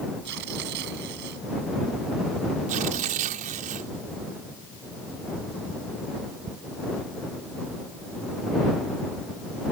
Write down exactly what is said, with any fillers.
(no speech)